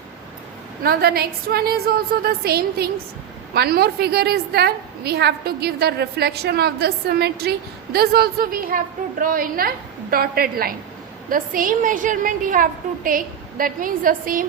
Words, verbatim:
Now the next one is also the same things. One more figure is there. We have to give the reflection of this symmetry. This also we have to draw in a dotted line. The same measurement you have to take. That means the same